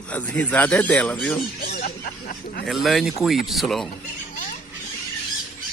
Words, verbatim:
As risadas é dela, viu? Elaine com Y.